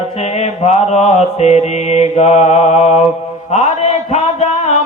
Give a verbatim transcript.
আছে ভারতের গাঁও আরে খাজা